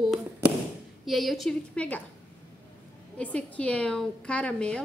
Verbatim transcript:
E aí eu tive que pegar. Esse aqui é um caramelo.